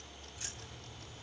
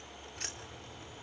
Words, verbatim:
(no speech)